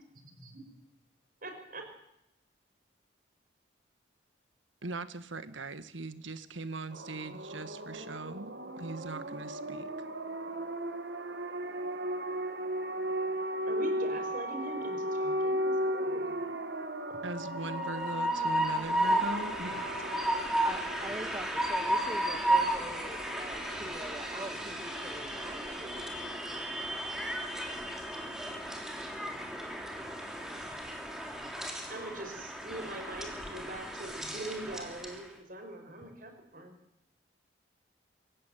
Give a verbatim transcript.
Not to fret, guys. He just came on stage just for show. He's not gonna speak. Are we gaslighting him into talking? As one Virgo to another Virgo? Uh, I was about to say, this is a Virgo to a, oh, this is crazy. I'm gonna just move my mic and go back to the Zoom gallery, because I'm a, I'm a Capricorn.